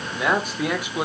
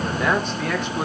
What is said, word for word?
That's the explanation.